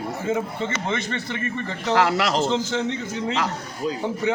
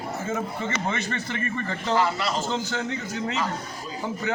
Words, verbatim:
अगर क्योंकि भविष्य में इस तरह की कोई घटना हो, उसको हम सहन नहीं कर सकते। हम